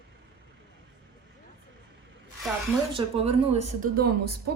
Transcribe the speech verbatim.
Так, ми вже повернулися додому з